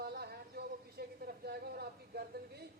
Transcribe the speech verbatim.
वाला हैंड जो है वो पीछे की तरफ जाएगा और आपकी गर्दन भी